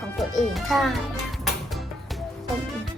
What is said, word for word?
ของตัวเองใช่